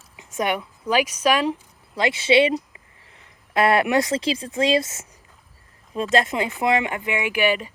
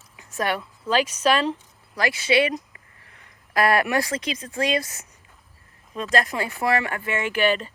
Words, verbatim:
So, likes sun, likes shade, uh, mostly keeps its leaves. Will definitely form a very good